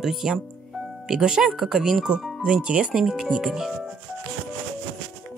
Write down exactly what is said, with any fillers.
друзьям. Приглашаем в Коковинку за интересными книгами.